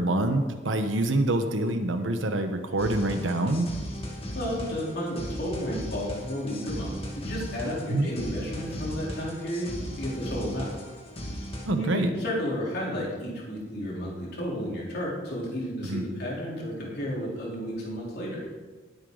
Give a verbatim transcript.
month by using those daily numbers that I record and write down? Well, to find the total rainfall for a week or month, you just add up your daily measurements from that time period to get the total amount. Oh, You can great. circle or highlight each weekly or monthly total in your chart so it's easy to see the Mhm. patterns or compare with other weeks and months later.